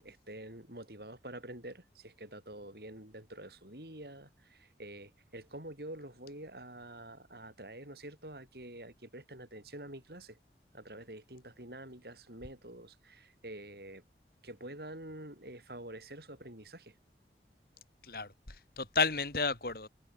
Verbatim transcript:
estén motivados para aprender, si es que está todo bien dentro de su día, eh, el cómo yo los voy a, a atraer, ¿no es cierto?, a que, a que presten atención a mi clase, a través de distintas dinámicas, métodos, eh, que puedan eh, favorecer su aprendizaje. Claro, totalmente de acuerdo.